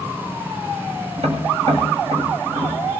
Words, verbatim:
(no speech)